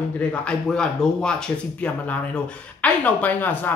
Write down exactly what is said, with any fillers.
ကလေးကအိုက်ပွဲကလုံးဝချက်စီပြတ်မလာနိုင်တော့အဲ့နောက်ပိုင်းကစ